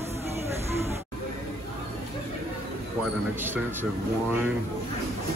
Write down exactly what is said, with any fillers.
Quite an extensive wine.